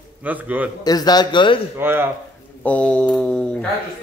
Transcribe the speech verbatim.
That's good. Is that good? Oh, yeah. Oh.